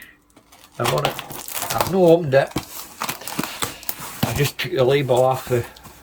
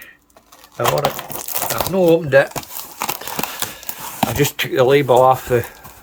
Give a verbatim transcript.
I want it, I've no opened it. I just took the label off the